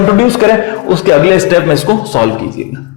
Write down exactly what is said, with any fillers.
Introduce करें, उसके अगले स्टेप में इसको सॉल्व कीजिएगा।